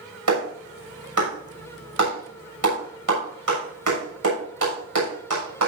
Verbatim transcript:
(no speech)